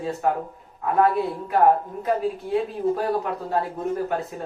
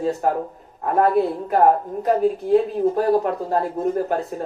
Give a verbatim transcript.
చేస్తారు. అలాగే ఇంకా ఇంకా వీరికి ఏది ఉపయోగపడుతుందని గురువే పరిశీలన